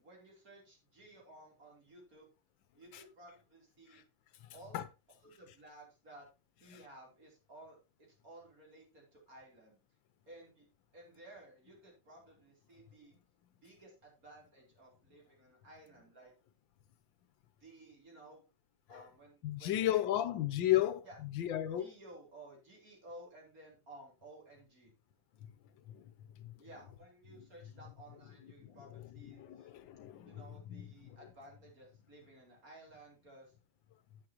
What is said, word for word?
when you search Gio on on YouTube, you will probably see all all the vlogs that he have is all it's all related to island, and y- and there you could probably see the biggest advantage of living on an island, like the you know um, when when Geo you on Geo yeah G I O. G O or G E O and then on O N G. Yeah, when you search that online, you probably see you know the advantages living on an island because